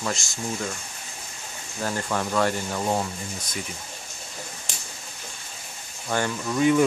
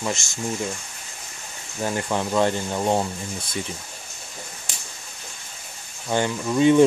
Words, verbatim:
much smoother than if I'm riding alone in the city. I am really